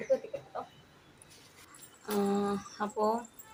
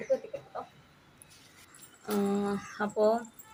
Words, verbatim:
അപ്പോൾ